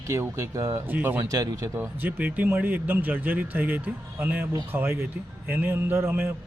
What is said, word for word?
કે એવું કંઈક ઉપર વંચાઈ રહ્યું છે? તો જે પેટી મળી એકદમ જર્જરિત થઈ ગઈ હતી અને બહુ ખવાઈ ગઈ હતી. એની અંદર અમે